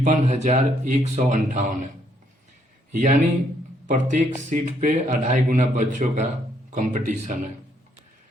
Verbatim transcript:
तिरपन हजार एक सौ अंठावन है, यानी प्रत्येक सीट पे अढ़ाई गुना बच्चों का कंपटीशन है।